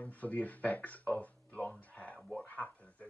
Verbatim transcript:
For the effects of blonde hair, what happens?